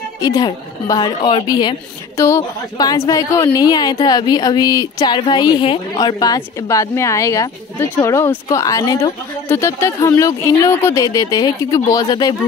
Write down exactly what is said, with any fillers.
इधर बाहर और भी है। तो पांच भाई को नहीं आया था, अभी अभी चार भाई है और पांच बाद में आएगा, तो छोड़ो उसको आने दो। तो तब तक हम लोग इन लोगों को दे देते हैं क्योंकि बहुत ज़्यादा